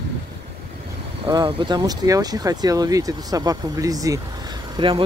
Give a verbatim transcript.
Потому что я очень хотела увидеть эту собаку вблизи. Прям вот